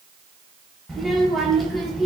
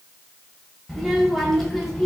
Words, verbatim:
No one could